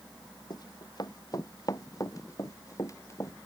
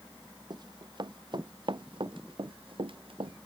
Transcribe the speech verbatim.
(no speech)